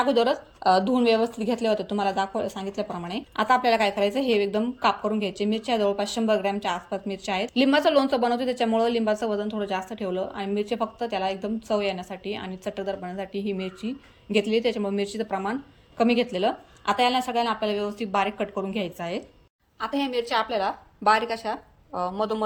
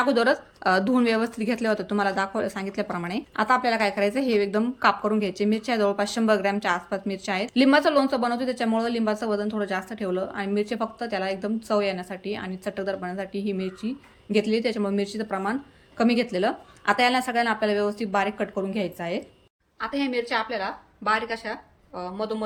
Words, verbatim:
अगोदरच धुवून व्यवस्थित घेतले होते तुम्हाला दाखव सांगितल्याप्रमाणे। आता आपल्याला काय करायचं, हे एकदम काप करून घ्यायचे। मिरच्या जवळपास शंभर ग्रॅमच्या आसपास मिरच्या आहेत। लिंबाचं लोणचं बनवतो त्याच्यामुळे लिंबाचं वजन थोडं जास्त ठेवलं आणि मिरची फक्त त्याला एकदम चव येण्यासाठी आणि चटकदार बनवण्यासाठी ही मिरची घेतली, त्याच्यामुळे मिरचीचं प्रमाण कमी घेतलेलं। आता याला सगळ्यांना आपल्याला व्यवस्थित बारीक कट करून घ्यायचं आहे। आता ह्या मिरच्या आपल्याला बारीक अशा मधोमध